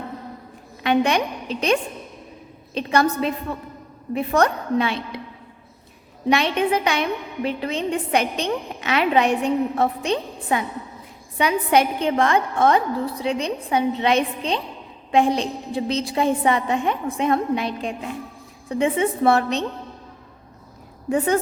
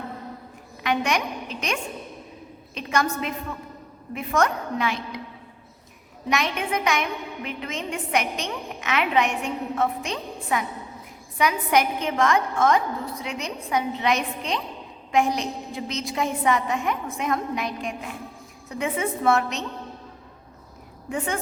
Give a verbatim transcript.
and then it is it comes before before night. Night is the time between the setting and rising of the sun. Sun set के बाद और दूसरे दिन sunrise के पहले जो बीच का हिस्सा आता है उसे हम नाइट कहते हैं. So this is morning, this is